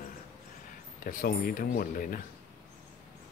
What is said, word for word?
จะทรงนี้ทั้งหมดเลยนะ